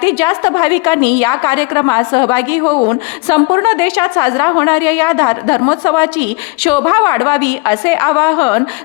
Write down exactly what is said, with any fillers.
जास्तीत जास्त भाविकांनी या कार्यक्रमात सहभागी होऊन संपूर्ण देशात साजरा होणाऱ्या या धर्मोत्सवाची शोभा वाढवावी असे आवाहन